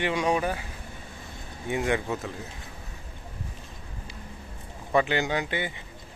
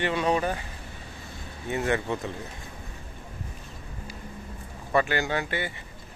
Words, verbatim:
ఉన్నా కూడా ఏం సరిపోతలేదు. అప్పట్లో ఏంటంటే